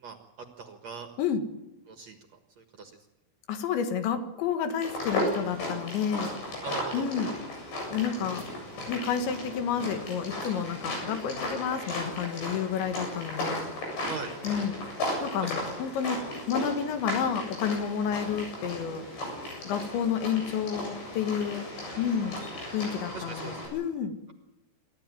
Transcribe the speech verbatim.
まあ、あった方がうん。楽しいとか、そういう形ですか？あ、そうですね。学校が大好きな人だったので、あ、なるほど。うん。で、なんか、ね、会社行ってきますで、こういつもなんか学校行ってきますみたいな感じで言うぐらいだったので、はい。うん。なんかあの、ほんとに学びながらお金ももらえるっていう、学校の延長っていう、うん、雰囲気だっ確かにそうですたので、うん。